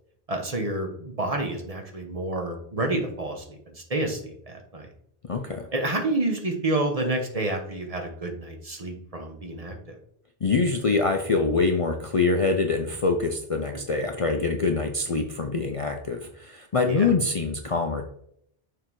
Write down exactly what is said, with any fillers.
Uh, so your body is naturally more ready to fall asleep and stay asleep at night. Okay. And how do you usually feel the next day after you've had a good night's sleep from being active? Usually, I feel way more clear headed and focused the next day after I get a good night's sleep from being active. My Yeah. mood seems calmer.